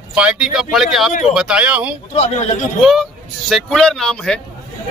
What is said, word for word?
Party का पढ़ के आपको बताया हूँ, वो सेकुलर नाम है।